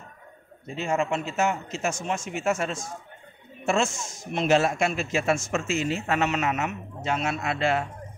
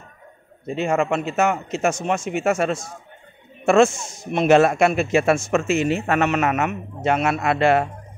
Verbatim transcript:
Jadi harapan kita, kita semua Civitas harus terus menggalakkan kegiatan seperti ini, tanam menanam, jangan ada